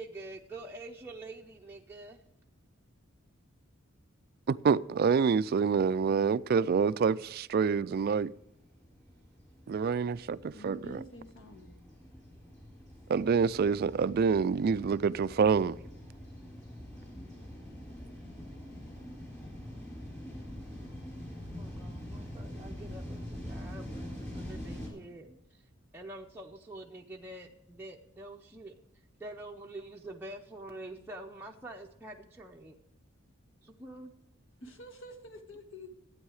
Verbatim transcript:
Nigga, go ask your lady, nigga. I ain't even say nothing, man. I'm catching all types of strays tonight. Lorraine, shut the fuck up. I didn't say something. I didn't. You need to look at your phone. And I'm talking to a nigga that that don't shit, that don't really use the bathroom themselves. My son is potty trained.